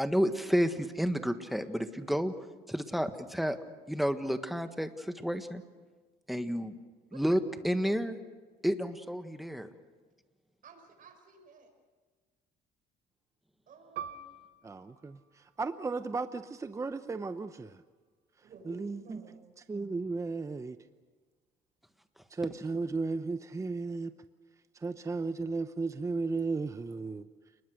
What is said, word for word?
I know it says he's in the group chat, but if you go to the top and tap, you know, the little contact situation, and you look in there, it don't show he there. Oh, okay. I don't know nothing about this. This is a girl that say my group chat. Leap to the right. Touch how with your right foot, tear it up. Touch how with your left foot, tear it up.